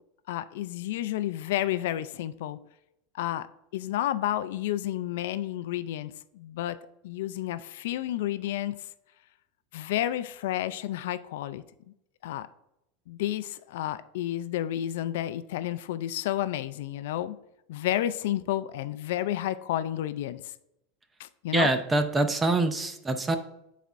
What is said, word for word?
uh, is usually very, very simple. Uh, it's not about using many ingredients, but using a few ingredients, very fresh and high quality. Uh, this uh, is the reason that Italian food is so amazing, you know? Very simple and very high quality ingredients, you know? Yeah, that that sounds that sounds